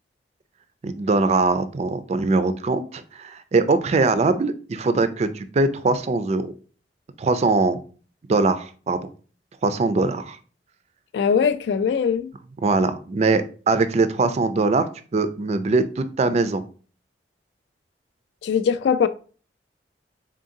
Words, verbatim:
Il te donnera ton, ton numéro de compte. Et au préalable, il faudra que tu payes trois cents euros. trois cents dollars, pardon. trois cents dollars. Ah ouais, quand même. Voilà. Mais avec les trois cents dollars, tu peux meubler toute ta maison. Tu veux dire quoi par